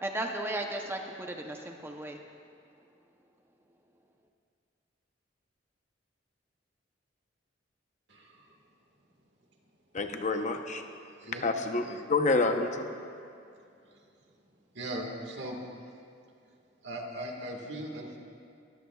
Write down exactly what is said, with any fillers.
And that's the way I just like to put it in a simple way. Thank you very much. Yeah. Absolutely. Go ahead, Richard. Yeah, so I, I, I feel that